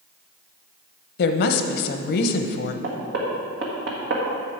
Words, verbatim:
There must be some reason for it.